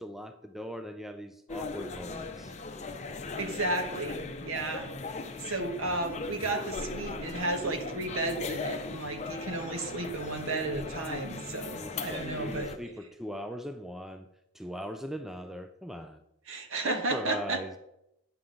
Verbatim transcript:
to lock the door, and then you have these awkward moments. Exactly, yeah. So um, we got the suite, it has like three beds in it, and like you can only sleep in one bed at a time, so I don't know, but... Sleep for two hours in one, two hours in another, come on. Improvise.